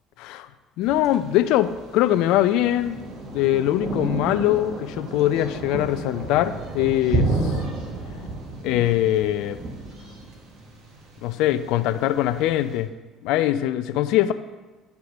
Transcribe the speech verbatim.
No, de hecho, creo que me va bien. Eh, lo único malo que yo podría llegar a resaltar es, eh, no sé, contactar con la gente. Ahí se, se consigue fácil.